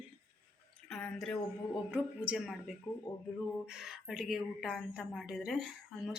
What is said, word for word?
ಅಂದರೆ ಒಬ್ಬ ಒಬ್ಬರು ಪೂಜೆ ಮಾಡಬೇಕು, ಒಬ್ಬರು ಅಡುಗೆ ಊಟ ಅಂತ ಮಾಡಿದರೆ ಆಲ್ಮೋಸ್ಟ್